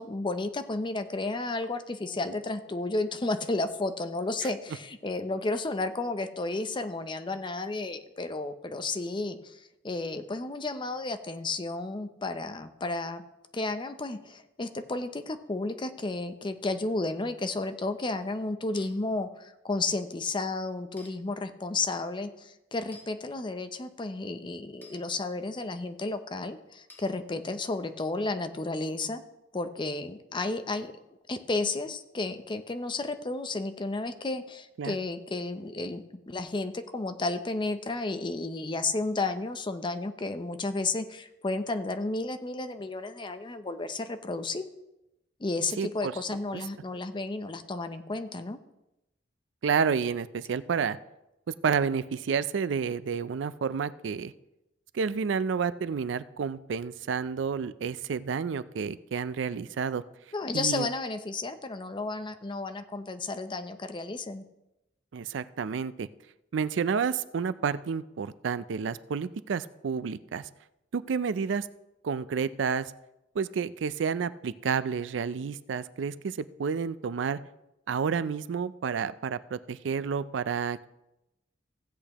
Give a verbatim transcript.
bonita, pues mira, crea algo artificial detrás tuyo y tómate la foto, no lo sé. Eh, no quiero sonar como que estoy sermoneando a nadie, pero, pero sí, eh, pues un llamado de atención para, para que hagan pues este, políticas públicas que, que, que ayuden, ¿no? Y que sobre todo que hagan un turismo concientizado, un turismo responsable, que respete los derechos pues, y, y- y los saberes de la gente local, que respete sobre todo la naturaleza, porque hay, hay especies que, que- que no se reproducen y que una vez que, Claro. que- que el- el- la gente como tal penetra y, y- y hace un daño, son daños que muchas veces pueden tardar miles, miles de millones de años en volverse a reproducir. Y ese Sí, tipo de por cosas no las, supuesto. no las ven y no las toman en cuenta, ¿no? Claro, y en especial para, pues, para beneficiarse de de una forma que, pues, que al final no va a terminar compensando l ese daño que que han realizado. No, ellos se van Y a beneficiar, pero no lo van a, no van a compensar el daño que realicen. exactamente. Mencionabas una parte importante, las políticas públicas. ¿Tú qué medidas concretas, pues que, que sean aplicables, realistas, crees que se pueden tomar ahora mismo para, para protegerlo, para